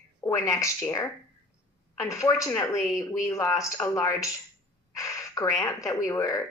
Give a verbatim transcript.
or next year. Unfortunately, we lost a large grant that we were